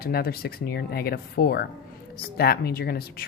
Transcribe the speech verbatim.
Another six and you're negative four. So that means you're going to subtract